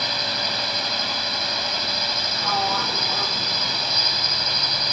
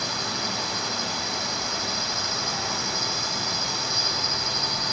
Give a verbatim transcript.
(no speech)